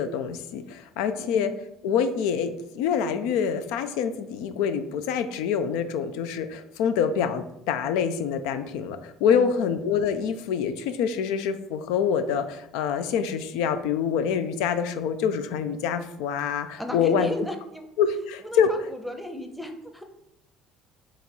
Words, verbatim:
的东西，而且我也越来越发现自己衣柜里不再只有那种就是风格表达类型的单品了，我有很多的衣服也确确实实是符合我的呃现实需要，比如我练瑜伽的时候就是穿瑜伽服啊，啊，那我外出肯定的，你不不能就穿古着练瑜伽。